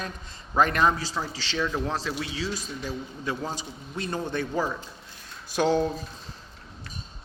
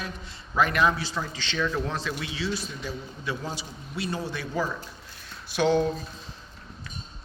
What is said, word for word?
Right now, I'm just trying to share the ones that we use and the, the ones we know they work. So